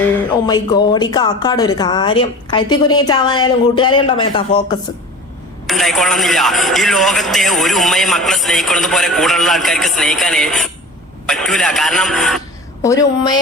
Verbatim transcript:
Oh my God, ഈ കാക്കാട് ഒരു കാര്യം കഴുത്തി കുരുങ്ങി ചാവാനായാലും കൂട്ടുകാരികളുടെ മേത്താ ഫോക്കസ്. ഉണ്ടായിക്കൊള്ളണമെന്നില്ല. ഈ ലോകത്തെ ഒരു ഉമ്മയെ മക്കളെ സ്നേഹിക്കുന്നത് പോലെ കൂടുതലുള്ള ആൾക്കാർക്ക് സ്നേഹിക്കാനേ പറ്റൂല. കാരണം ഒരു ഉമ്മയെ